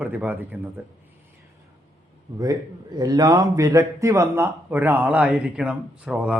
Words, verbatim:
പ്രതിപാദിക്കുന്നത്. എല്ലാം വിരക്തി വന്ന ഒരാളായിരിക്കണം ശ്രോതാവ്.